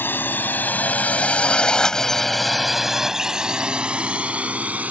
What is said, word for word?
(no speech)